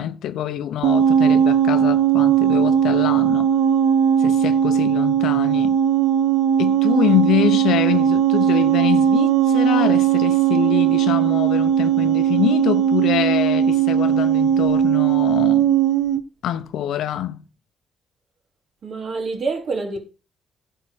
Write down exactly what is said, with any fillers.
poi uno tornerebbe a casa quante, due volte all'anno, se si è così lontani. E tu invece, quindi tu, tu ti trovi bene in Svizzera, resteresti lì, diciamo, per un tempo indefinito, oppure ti stai guardando intorno ancora? Ma l'idea è quella di